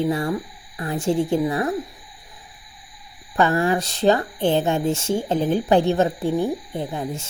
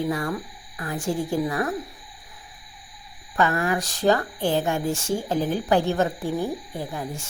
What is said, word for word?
നാം ആചരിക്കുന്ന പാർശ്വ ഏകാദശി അല്ലെങ്കിൽ പരിവർത്തിനി ഏകാദശി.